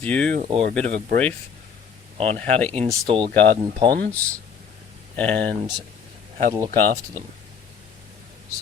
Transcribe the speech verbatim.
view or a bit of a brief on how to install garden ponds and how to look after them.